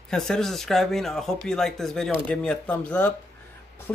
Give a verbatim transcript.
Consider subscribing. I hope you like this video and give me a thumbs up.